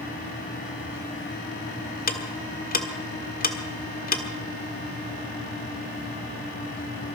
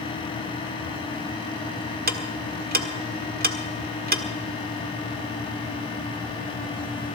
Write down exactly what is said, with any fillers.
(no speech)